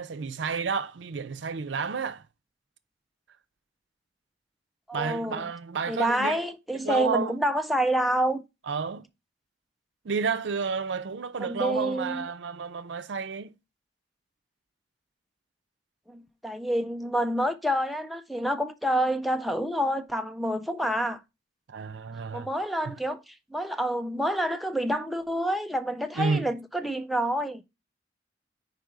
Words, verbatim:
sẽ bị say đó, đi biển say dữ lắm á. Bạn Ồ, bạn bạn thì có đi biển đấy, đi được xe lâu mình cũng không? đâu có say đâu. Ờ, đi ra từ ngoài thúng nó có được Mình lâu không đi, mà mà mà mà, mà say ấy? tại vì mình mới chơi á, nó thì nó cũng chơi cho thử thôi, tầm mười phút à. Mà À, mới lên kiểu, mới là ừ, mới lên nó cứ bị đông đưa ấy, là mình đã thấy là ừ. có điên rồi.